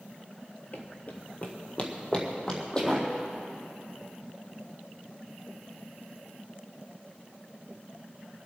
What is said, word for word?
(no speech)